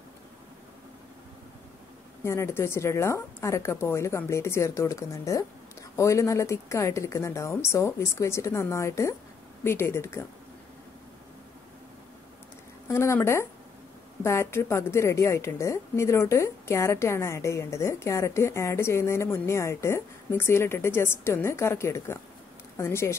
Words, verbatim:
ഞാൻ എടുത്തു വെച്ചിട്ടുള്ള അര കപ്പ് ഓയിൽ കംപ്ലീറ്റ് ചേർത്ത് കൊടുക്കുന്നുണ്ട്. ഓയിൽ നല്ല തിക്കായിട്ട് ഇരിക്കുന്നുണ്ടാവും. സോ വിസ്ക് വെച്ചിട്ട് നന്നായിട്ട് ബീറ്റ് ചെയ്തെടുക്കുക. അങ്ങനെ നമ്മുടെ ബാറ്റർ പകുതി റെഡി ആയിട്ടുണ്ട്. ഇനി ഇതിലോട്ട് ക്യാരറ്റ് ആണ് ആഡ് ചെയ്യേണ്ടത്. ക്യാരറ്റ് ആഡ് ചെയ്യുന്നതിന് മുന്നേ ആയിട്ട് മിക്സിയിലിട്ടിട്ട് ജസ്റ്റ് ഒന്ന് കറക്കിയെടുക്കുക. അതിനുശേഷം